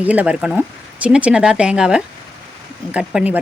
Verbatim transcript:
நெய்யில் வறுக்கணும். சின்ன சின்னதாக தேங்காவை கட் பண்ணி வறு